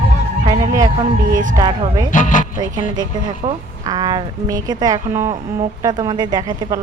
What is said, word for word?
Finally এখন বিয়ে start হবে, তো এখানে দেখতে থাকো। আর মেয়েকে তো এখনও মুখটা তোমাদের দেখাতে পারলাম